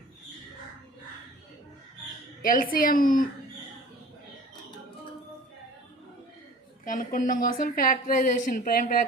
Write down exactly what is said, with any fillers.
LCM కనుక్కోవడం కోసం factorisation prime